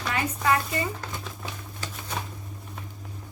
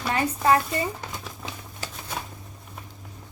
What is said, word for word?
Nice packing.